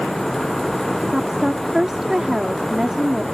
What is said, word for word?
Stop, stop, first for Harold, Metal